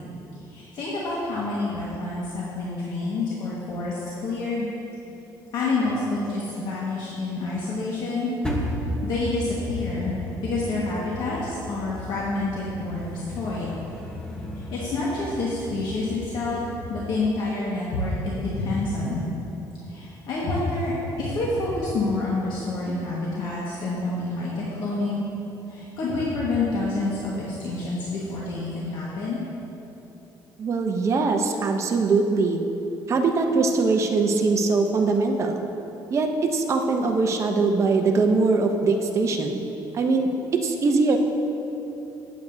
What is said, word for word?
Think about how many wetlands have been drained or forests cleared. Animals don't just vanish in isolation, they disappear because their habitats are fragmented or destroyed. It's not just the species itself, but the entire network it depends on. I wonder if we focus more on restoring habitats than only high-tech cloning, could we prevent dozens of extinctions before they even happen? Well, yes, absolutely. Habitat restoration seems so fundamental, yet it's often overshadowed by the glamour of the extinction. I mean, it's easier